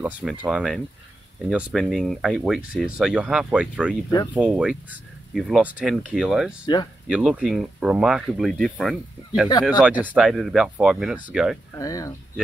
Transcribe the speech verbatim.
Lost Men Thailand, and you're spending eight weeks here, so you're halfway through. You've done yep. four weeks. You've lost ten kilos. Yeah. You're looking remarkably different, yeah. as, as I just stated about five minutes ago. I am. Yeah.